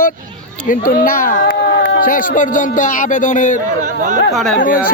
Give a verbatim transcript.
কিন্তু না, শেষ পর্যন্ত আবেদনের